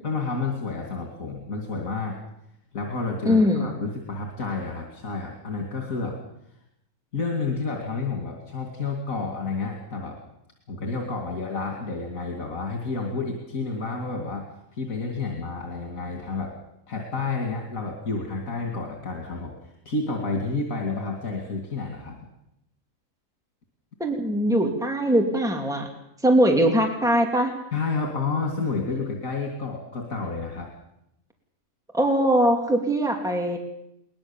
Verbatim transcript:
ต้นมะพร้าวมันสวยอะสำหรับผม มันสวยมาก แล้วพอเราเจออืม ก็แบบรู้สึกประทับใจอะครับ ใช่ครับ อันนั้นก็คือแบบเรื่องหนึ่งที่แบบทำให้ผมแบบชอบเที่ยวเกาะอะไรเงี้ยแต่แบบผมก็เที่ยวเกาะมาเยอะละเดี๋ยวยังไงแบบว่าให้พี่ลองพูดอีกที่หนึ่งบ้างว่าแบบว่าพี่ไปเที่ยวที่ไหนมาอะไรยังไงทางแบบแถบใต้อะไรเงี้ยเราแบบอยู่ทางใต้กันก่อนละกันครับผมที่ต่อไปที่พี่ไปแล้วประทับใจคือที่ไหนล่ะครับมันอยู่ใต้หรือเปล่าอ่ะสมุยอยู่ภาคใต้ปะใช่ครับอ๋อสมุยก็อยู่ใกล้ๆเกาะเกาะเต่าเลยนะครับโอ้คือพี่อะไป